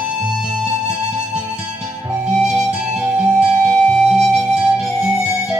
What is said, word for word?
(no speech)